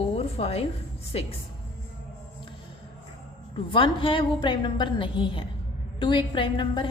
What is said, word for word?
Four five six. One है वो prime number नहीं है, टू एक प्राइम नंबर है।